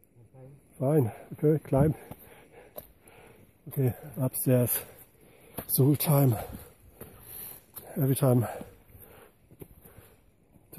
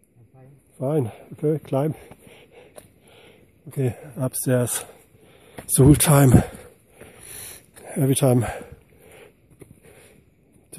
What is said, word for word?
Fine. Okay, climb. Okay, upstairs. The whole time. Every time.